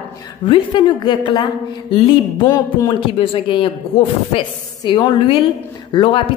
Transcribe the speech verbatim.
L'huile fenugrec là, li bon pour monde qui besoin gagner gros fesses. C'est une huile, l'aura